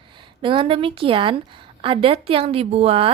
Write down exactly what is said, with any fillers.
Dengan demikian, adat yang dibuat